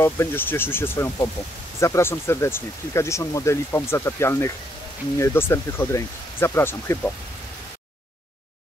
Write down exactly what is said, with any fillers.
Będziesz cieszył się swoją pompą. Zapraszam serdecznie. Kilkadziesiąt modeli pomp zatapialnych dostępnych od ręki. Zapraszam. Hypo.